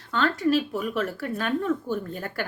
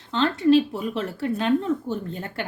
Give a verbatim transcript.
ஆற்றினை பொருள்களுக்கு நன்னூல் கூறும் இலக்கணம்